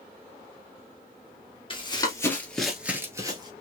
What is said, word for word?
(no speech)